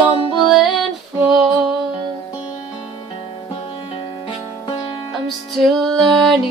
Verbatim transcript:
stumble and fall. I'm still learning.